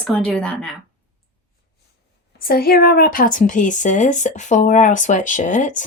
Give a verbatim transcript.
Let's go and do that now. So here are our pattern pieces for our sweatshirt.